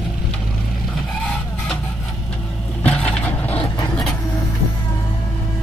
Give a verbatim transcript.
(no speech)